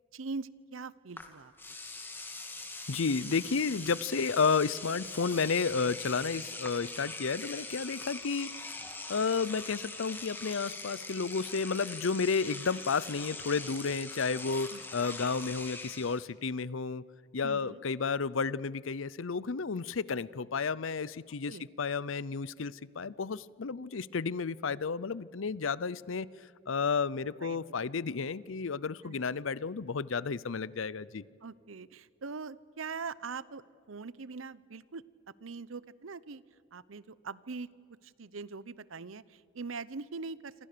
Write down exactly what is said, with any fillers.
Change क्या feel हुआ आपको? जी, देखिए जब से अ, स्मार्टफ़ोन मैंने अ, चलाना इस अ, स्टार्ट किया है तो मैंने क्या देखा कि अ, मैं कह सकता हूँ कि अपने आस-पास के लोगों से मतलब जो मेरे एकदम पास नहीं है, थोड़े दूर हैं, चाहे वो अ, गाँव में हों या किसी और सिटी में हों या हुँ, हुँ। कई बार वर्ल्ड में भी कई ऐसे लोग हैं, मैं उनसे कनेक्ट हो पाया, मैं ऐसी चीज़ें ओके। सीख पाया, मैं न्यू स्किल सीख पाया। बहुत मतलब मुझे स्टडी में भी फ़ायदा हुआ, मतलब इतने ज़्यादा इसने अ, मेरे को फ़ायदे फ़ायदे दिए हैं कि अगर उसको हैं। गिनाने बैठ जाऊँ तो बहुत ज़्यादा ही समय लग जाएगा। जी। ओके, तो क्या आप फ़ोन के बिना बिल्कुल अपनी जो कहते हैं ना कि आपने जो अभी कुछ चीज़ें जो भी बताई हैं, इमेजिन ही नहीं कर सकते?